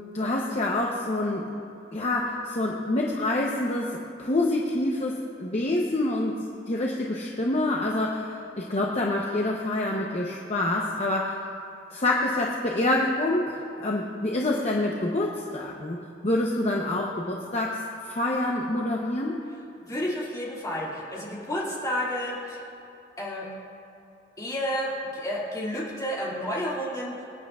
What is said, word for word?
Du hast ja auch so 'n ja, so 'n mitreißendes, positives Wesen und die richtige Stimme. Also, ich glaube, da macht jede Feier mit dir Spaß. Aber du sagtest jetzt Beerdigung. Ähm, wie ist es denn mit Geburtstagen? Würdest du dann auch Geburtstagsfeiern moderieren? Würde ich auf jeden Fall. Also Geburtstage, ähm, Ehe, Ge Gelübde, Erneuerungen